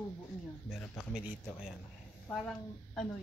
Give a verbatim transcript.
Meron pa kami dito, ayan. Parang ano